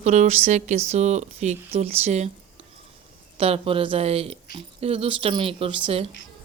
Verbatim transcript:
উপরে উঠছে, কিছু ফিক তুলছে, তারপরে যাই কিছু দুষ্টামি করছে।